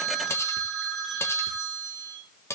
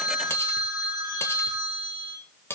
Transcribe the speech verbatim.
(no speech)